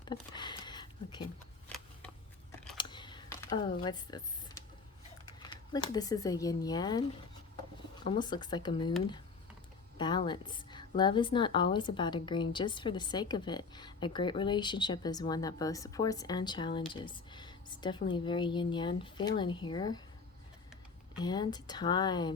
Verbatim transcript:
Okay. Oh, what's this? Look, this is a yin yang. Almost looks like a moon. Balance. Love is not always about agreeing just for the sake of it. A great relationship is one that both supports and challenges. It's definitely a very yin yang feeling here. And time.